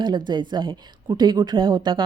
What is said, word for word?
घालत जायचं आहे. कुठेही गुठळ्या होता का